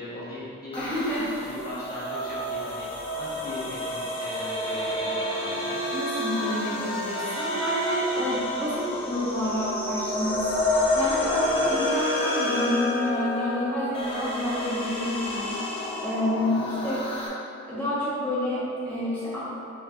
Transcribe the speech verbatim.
O ilk ilk ilk başlangıç yapayım, hani, nasıl bir metnin çizmemiz gerektiğini düşünüyorsun? Nasıl bir metni çizebilirsin? Bence, eee, basit kurgularla başlamalısın. Yani, sadece internetten görüntüleyen, yani, yapay zekâdan cevapları getirmeden, emm, işte, daha çok böyle, eee, işte, a